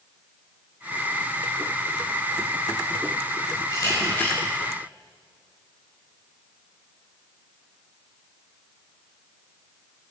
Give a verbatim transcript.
(no speech)